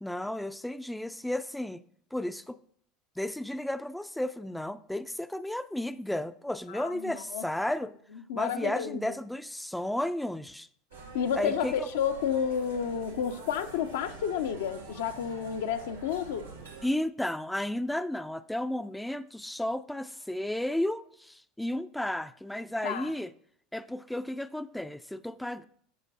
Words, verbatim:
Não, eu sei disso. E assim, por isso que eu decidi ligar para você. Eu falei, não, tem que ser com a minha amiga. Poxa, meu Ai, nossa, aniversário, uma viagem dessa maravilhoso. dos sonhos. E você Aí, o já que que eu... fechou com, com os quatro parques, amiga? Já com o ingresso incluso? Então, ainda não. Até o momento, só o passeio e um parque. Mas Tá. aí é porque o que que acontece? Eu tô pagando.